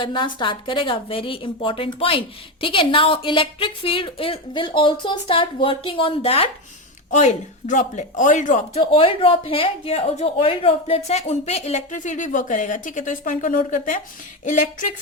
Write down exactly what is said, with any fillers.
करना स्टार्ट करेगा, very important point, ठीक है। Now electric field will also start working on that oil droplet, oil drop, जो oil drop है, जो ऑयल ड्रॉपलेट्स हैं उन पे इलेक्ट्रिक फील्ड भी वर्क करेगा, ठीक है। तो इस पॉइंट को नोट करते हैं, इलेक्ट्रिक